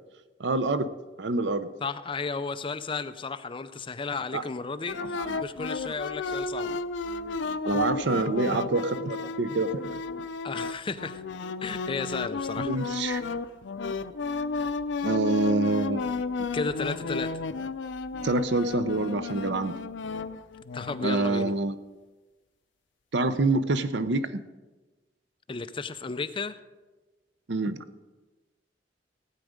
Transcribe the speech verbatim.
اه الارض، علم الارض. صح، هي هو سؤال سهل بصراحة، أنا قلت أسهلها عليك المرة دي، مش كل شوية أقول لك سؤال صعب. انا ما اعرفش انا ليه قعدت اخد تفكير كده في هي سهلة بصراحة. آه، كده تلاتة تلاتة. اسالك سؤال سهل برضه عشان جدعنت. طب يلا بينا. آه، تعرف مين مكتشف امريكا؟ اللي اكتشف أمريكا؟ امم